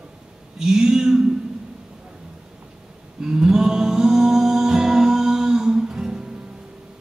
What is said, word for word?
You more